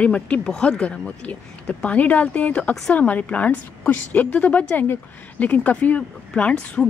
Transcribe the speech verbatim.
हमारी मिट्टी बहुत गर्म होती है, तो पानी डालते हैं तो अक्सर हमारे प्लांट्स कुछ एक दो तो बच जाएंगे, लेकिन काफ़ी प्लांट्स सूख